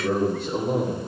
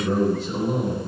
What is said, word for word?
roads alone.